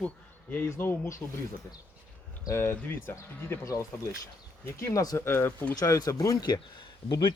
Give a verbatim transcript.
я її знову мушу обрізати. Е, дивіться, підійди, пожалуйста, ближче. Які в нас, е, виходить, бруньки будуть